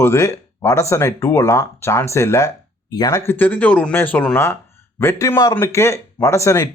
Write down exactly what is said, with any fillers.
போது வடசென்னை டூவெல்லாம் சான்ஸே இல்லை. எனக்கு தெரிஞ்ச ஒரு உண்மையை சொல்லணும்னா வெற்றிமாறனுக்கே வடசென்னை